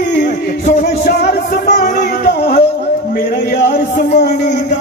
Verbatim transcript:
सोने शार समानी दा मेरा यार समानी दा।